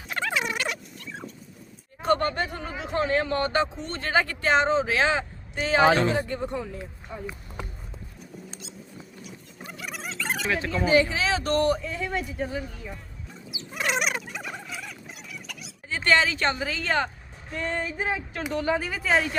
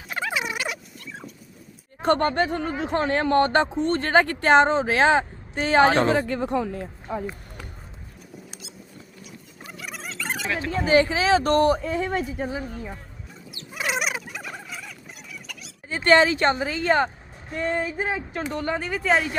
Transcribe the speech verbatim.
ਦੇਖੋ ਬਾਬੇ ਤੁਹਾਨੂੰ ਦਿਖਾਉਣੇ ਆ ਮੌਤ ਦਾ ਖੂਹ ਜਿਹੜਾ ਕਿ ਤਿਆਰ ਹੋ ਰਿਹਾ ਤੇ ਆ ਜਾਓ ਫਿਰ ਅੱਗੇ ਵਿਖਾਉਣੇ ਆ ਆ ਜਾਓ ਦੇਖ ਰਹੇ ਹੋ ਦੋ ਇਹ ਵਿੱਚ ਚੱਲਣਗੀਆਂ ਜੇ ਤਿਆਰੀ ਚੱਲ ਰਹੀ ਆ ਤੇ ਇਧਰ ਚੰਡੋਲਾਂ ਦੀ ਵੀ ਤਿਆਰੀ